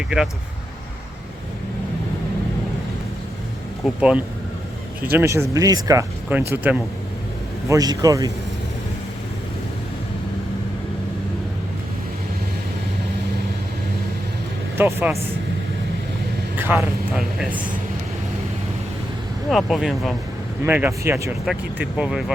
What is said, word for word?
Gratów. Kupon. Przyjrzymy się z bliska w końcu temu wozikowi. Tofas Kartal S. No a powiem wam, mega fiacior, taki typowy